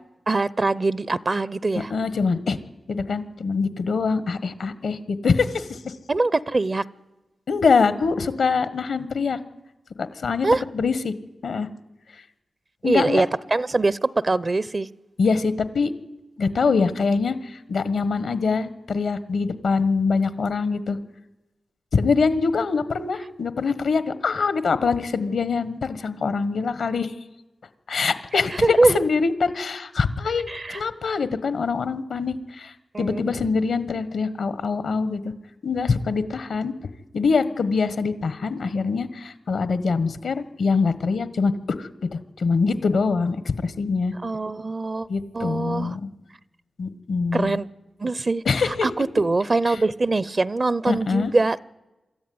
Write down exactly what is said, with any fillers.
uh, tragedi apa gitu ya? Uh, cuman eh gitu kan, cuman gitu doang, ah eh ah eh gitu. Emang gak teriak? Enggak, aku suka nahan teriak, suka soalnya huh? takut berisik. Uh. Iya, iya, tapi kan sebioskop bakal berisik. Iya sih, tapi gak tahu ya, kayaknya gak nyaman aja teriak di depan banyak orang gitu. Sendirian juga nggak pernah, nggak pernah teriak ah gitu, apalagi sendiriannya ntar disangka orang gila kali. Teriak sendiri ntar ngapain, kenapa gitu kan, orang-orang panik tiba-tiba sendirian teriak-teriak au au au gitu. Nggak, suka ditahan, jadi ya kebiasa ditahan, akhirnya kalau ada jump scare ya nggak teriak, cuman uh, gitu, cuman gitu doang ekspresinya. Oh gitu. Oh. Keren sih. Aku tuh Final Destination nonton uh-uh. juga